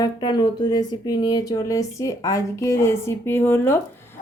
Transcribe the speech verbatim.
একটা নতুন রেসিপি নিয়ে চলে এসেছি। আজকে রেসিপি হলো